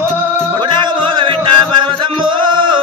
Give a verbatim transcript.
(no speech)